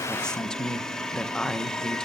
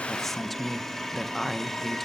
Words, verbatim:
had sent me that I hate